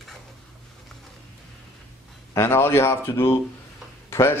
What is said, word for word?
And all you have to do, press